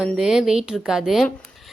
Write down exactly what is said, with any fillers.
வந்து வெயிட் இருக்காது.